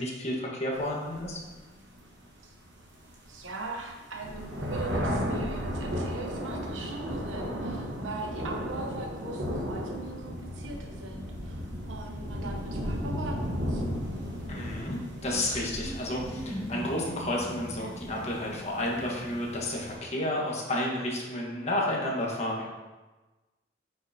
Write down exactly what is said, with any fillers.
nicht viel Verkehr vorhanden ist? Ja, also für Matthäus macht das schon Sinn, weil die Abläufe in großen Kreuzungen komplizierter sind und man dann manchmal warten muss. Das ist richtig. Also an großen Kreuzungen sorgt die Ampel halt vor allem dafür, dass der Verkehr aus allen Richtungen nacheinander fahren